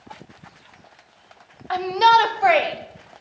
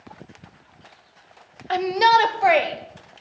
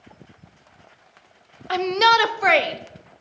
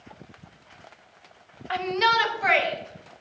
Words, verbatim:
I'm not afraid.